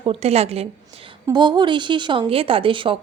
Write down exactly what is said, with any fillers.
করতে লাগলেন। বহু ঋষির সঙ্গে তাদের